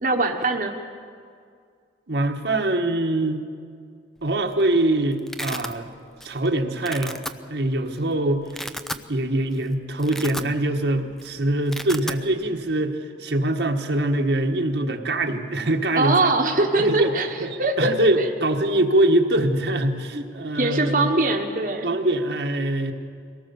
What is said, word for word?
那晚饭呢？晚饭偶尔会啊、炒点菜咯，哎，有时候也也也头简单，就是吃炖菜。最近是喜欢上吃了那个印度的咖喱咖喱菜，哦，干脆搞成一锅一炖这样，也是呃，方便，对。方便哎，